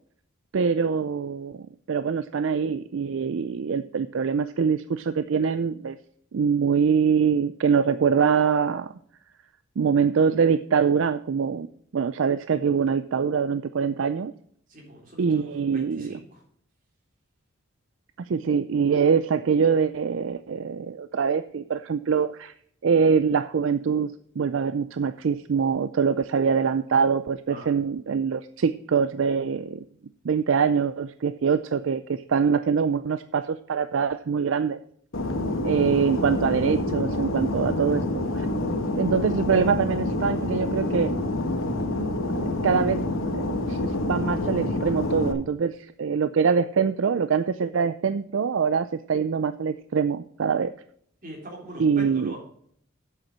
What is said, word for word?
pero, pero bueno, están ahí y el, el problema es que el discurso que tienen es muy, que nos recuerda momentos de dictadura, como, bueno, sabes que aquí hubo una dictadura durante cuarenta años Sí, pues nosotros estamos y veinticinco. sí, sí, y es aquello de eh, otra vez, y por ejemplo, en la juventud vuelve a haber mucho machismo, todo lo que se había adelantado, pues ves Ah, en, en los chicos de veinte años, dieciocho que, que están haciendo como unos pasos para atrás muy grandes eh, en cuanto a derechos, en cuanto a todo esto. Entonces el problema también está en que yo creo que cada vez va más al extremo todo. Entonces, eh, lo que era de centro, lo que antes era de centro, ahora se está yendo más al extremo cada vez. y estamos como unos Y péndulos.